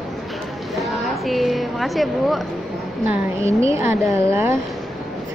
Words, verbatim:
Terima kasih, makasih ya Bu. Nah, ini adalah